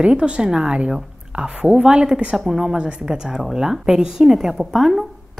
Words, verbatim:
Τρίτο σενάριο, αφού βάλετε τη σαπουνόμαζα στην κατσαρόλα, περιχύνετε από πάνω